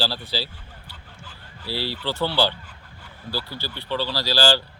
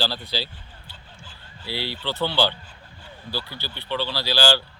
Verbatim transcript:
জানাতে চাই এই প্রথমবার দক্ষিণ চব্বিশ পরগনা জেলার